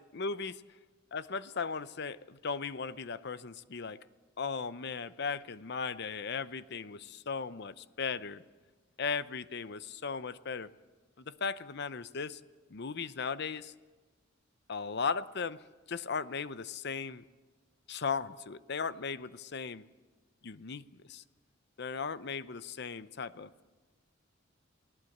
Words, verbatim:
movies, as much as I want to say, don't we want to be that person to be like, oh man, back in my day, everything was so much better. Everything was so much better. But the fact of the matter is this, movies nowadays, a lot of them just aren't made with the same charm to it. They aren't made with the same uniqueness. They aren't made with the same type of